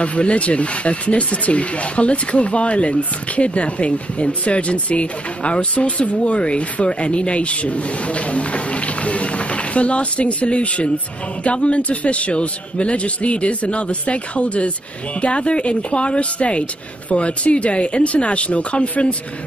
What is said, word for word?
of religion, ethnicity, political violence, kidnapping, insurgency are a source of worry for any nation. For lasting solutions, government officials, religious leaders and other stakeholders gather in Kwara State for a two-day international conference